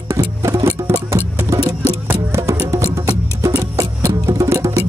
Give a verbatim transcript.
(no speech)